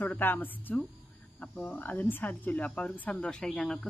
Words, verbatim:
അവിടെ താമസിച്ചു. അപ്പോൾ അതിന് സാധിച്ചല്ലോ. അപ്പോൾ അവർക്ക് സന്തോഷമായി. ഞങ്ങൾക്ക്